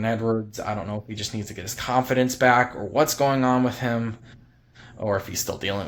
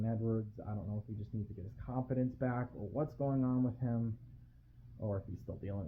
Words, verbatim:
Edwards, I don't know if he just needs to get his confidence back or what's going on with him, or if he's still dealing